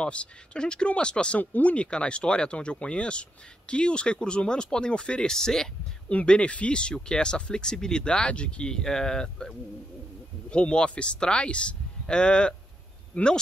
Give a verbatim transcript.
Office. Então a gente criou uma situação única na história, até onde eu conheço, que os recursos humanos podem oferecer um benefício, que é essa flexibilidade que é, o home office traz, é, não